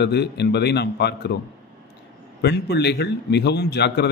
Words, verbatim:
என்பதை நாம் பார்க்கிறோம். பெண் பிள்ளைகள் மிகவும் ஜாக்கிரதை